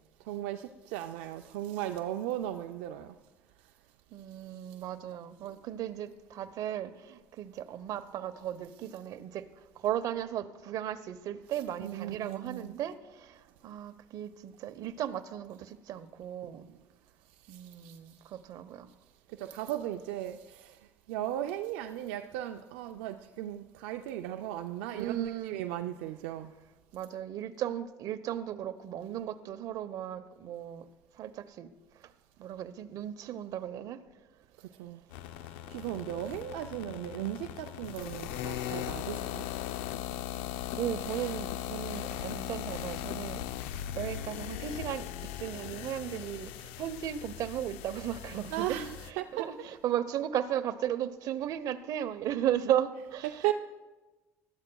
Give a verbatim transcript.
정말 쉽지 않아요. 정말 너무너무 힘들어요. 음, 맞아요. 근데 이제 다들 그 이제 엄마 아빠가 더 늙기 전에 이제 걸어 다녀서 구경할 수 있을 때 많이 음. 다니라고 하는데, 아, 그게 진짜 일정 맞추는 것도 쉽지 않고, 음, 그렇더라고요. 그죠. 가서도 이제 여행이 아닌 약간, 아, 나 지금 가이드 일하러 왔나? 이런 음. 느낌이 많이 들죠. 맞아요. 일정, 일정도 그렇고, 먹는 것도 서로 막, 뭐, 살짝씩, 뭐라고 해야 되지? 눈치 본다고 해야 되나? 그죠. 지금 여행 가시면 음식 같은 거는 잘 만드세요? 네, 저는, 저는 엄청 잘해요. 저는 여행 가서 한 한 시간 있으면 사람들이 현지인 복장하고 있다고 막 그러는데. 막 중국 갔으면 갑자기 너 중국인 같아? 막 이러면서.